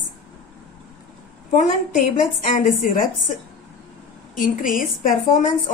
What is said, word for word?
Pollen tablets and syrups increase performance